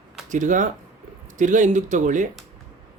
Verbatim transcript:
ತಿರ್ಗಾ ತಿರ್ಗಾ ಹಿಂದಕ್ಕೆ ತೊಗೊಳ್ಳಿ.